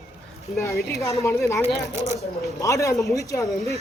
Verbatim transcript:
இந்த வெற்றி காரணமானது நாங்கள் மாடு அந்த முடிச்சு அதை வந்து